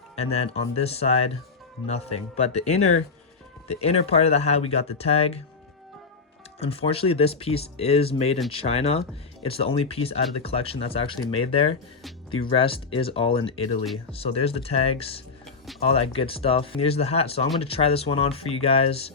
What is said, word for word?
And then on this side, nothing. But the inner, the inner part of the hat, we got the tag. Unfortunately, this piece is made in China. It's the only piece out of the collection that's actually made there. The rest is all in Italy. So there's the tags, all that good stuff. And here's the hat. So I'm going to try this one on for you guys.